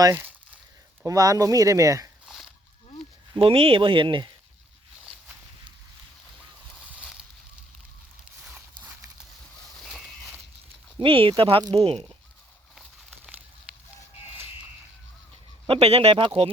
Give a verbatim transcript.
ไปผมวานบ่มีได้แม่บ่มีบ่เห็นนี่มีตะพักบุ้งมันเป็นยังไงพักขม